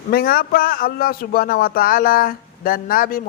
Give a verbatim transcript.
Mengapa Allah Subhanahu wa taala dan Nabi